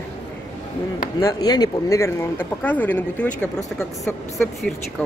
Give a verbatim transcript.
Я не помню, наверное, вам это показывали, но бутылочка просто как сапфирчика.